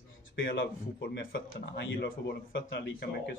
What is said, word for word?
spela fotboll med fötterna. Han gillar fotbollen på fötterna lika mycket